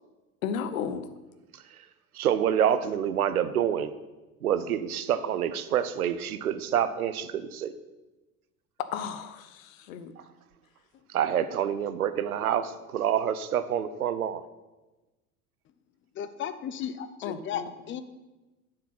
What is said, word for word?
No. So what it ultimately wound up doing was getting stuck on the expressway. She couldn't stop and she couldn't see. Oh, shoot. I had Tony and them break in the house, put all her stuff on the front lawn. The fact that she actually got in